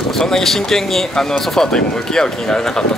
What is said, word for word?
そんなに真剣にあのソファーと今向き合う気になれなかった